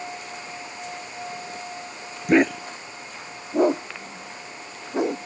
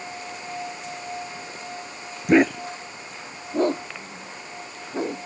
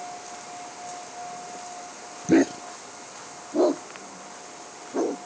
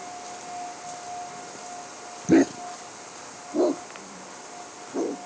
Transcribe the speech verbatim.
(no speech)